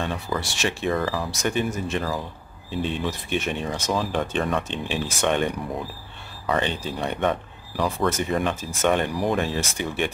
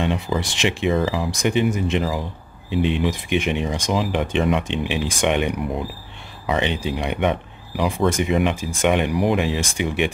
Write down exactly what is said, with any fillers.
and of course check your um, settings in general in the notification area so on that you're not in any silent mode or anything like that. Now of course if you're not in silent mode and you're still getting